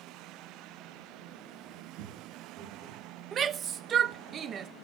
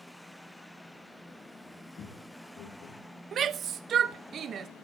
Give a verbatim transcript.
Mister Penis.